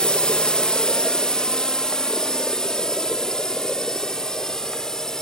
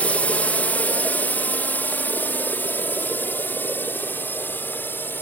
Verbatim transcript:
(no speech)